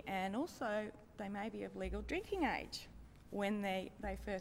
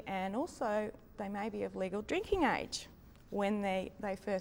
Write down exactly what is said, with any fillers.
And also they may be of legal drinking age when they, they first